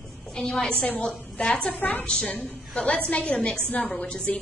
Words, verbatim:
And you might say, well, that's a fraction, but let's make it a mixed number, which is equal.